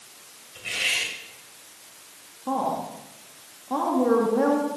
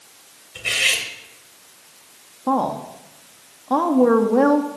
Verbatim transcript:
All. All were well